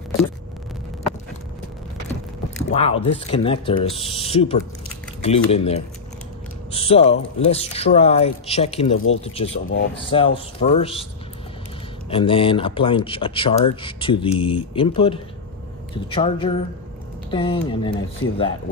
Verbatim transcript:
Wow, this connector is super glued in there. So let's try checking the voltages of all the cells first, and then applying a charge to the input, to the charger thing, and then I see that